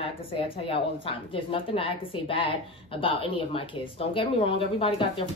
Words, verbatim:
I can say, I tell y'all all the time, there's nothing that I can say bad about any of my kids. Don't get me wrong, everybody got their